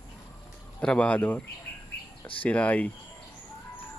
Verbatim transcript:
trabajador, Silai.